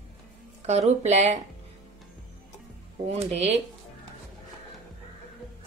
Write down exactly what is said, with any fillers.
கருவேப்பிலை, பூண்டு,